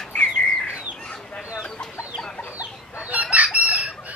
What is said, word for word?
(no speech)